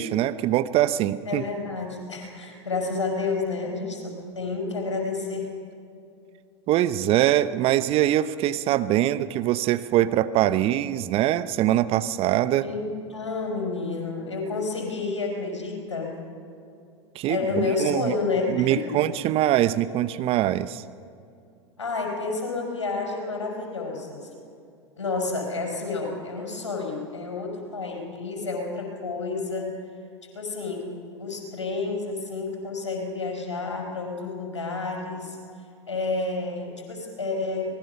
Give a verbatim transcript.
né? Que bom que tá assim. É verdade. Graças a Deus, né? A gente só tem que agradecer. Pois é, mas e aí eu fiquei sabendo que você foi para Paris, né? Semana passada. Então, menino, eu consegui, acredita? Que Era o meu bom! sonho, né? Me conte mais, me conte mais. Ai, pensa numa viagem maravilhosa, assim. Nossa, é assim, ó, é um sonho, é outro país, é outra coisa. Tipo assim, os trens, assim, tu consegue viajar para outros lugares. É, tipo, assim, é,